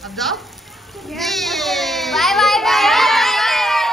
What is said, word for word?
अब जाओ। Bye bye bye.